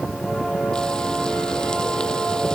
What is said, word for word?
(no speech)